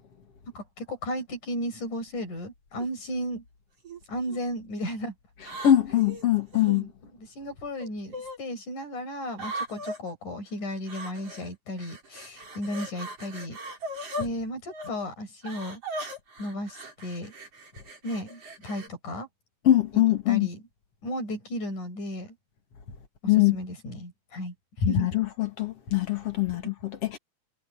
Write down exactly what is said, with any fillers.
なんか結構快適に過ごせる、安心安全みたいなうんうんうんうんでシンガポールにステイしながら、まあ、ちょこちょここう日帰りでマレーシア行ったりインドネシア行ったりで、まあ、ちょっと足を伸ばしてねタイとかうんうん行ったりもできるのでおすすうんめですね。はい。なるほどなるほどなるほど。え